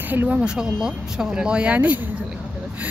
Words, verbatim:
حلوه ما شاء الله ما شاء الله يعني